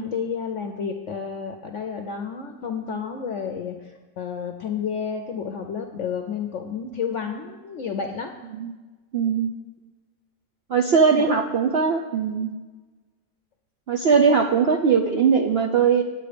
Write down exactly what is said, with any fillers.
đi à, làm việc ờ, ở đây ở đó, không có về ờ, tham gia cái buổi họp lớp được nên cũng thiếu vắng nhiều bạn lắm. Ừ. Hồi xưa đi học cũng có ừ. Hồi xưa đi học cũng có nhiều kỷ niệm mà tôi